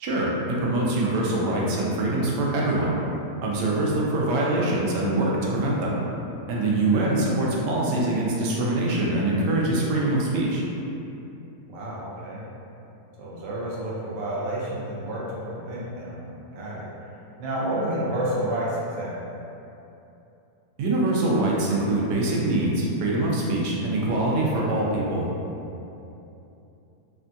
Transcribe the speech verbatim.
Sure, it promotes universal rights and freedoms for everyone. Observers look for violations and work to prevent them. And the U N supports policies against discrimination and encourages freedom of speech. Wow, okay. So observers look for violations and work to prevent them. Got it. Now, what are universal rights exactly? Universal rights include basic needs, freedom of speech, and equality for all people.